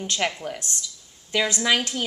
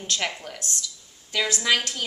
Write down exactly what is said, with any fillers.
checklist. There's nineteen